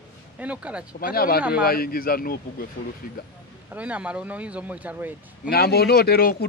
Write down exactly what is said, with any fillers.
eno kala ki manya abantu bayingiza nopu gwe full figure alo ina maro no yinzo moita red ngamba onotero